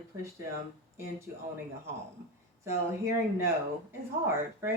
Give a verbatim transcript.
push them into owning a home. So hearing no is hard for